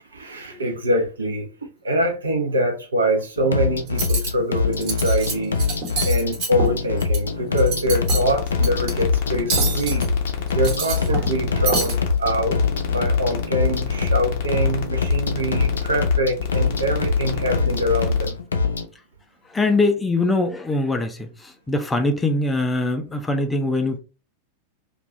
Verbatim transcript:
Exactly. And I think that's why so many people struggle with anxiety and overthinking because their thoughts never get space to breathe. They're constantly drowned out by honking, shouting, machinery, traffic, and everything happening around them. And uh, you know uh, what I say. The funny thing, uh, funny thing when you